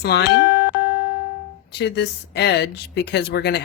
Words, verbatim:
line to this edge because we're going to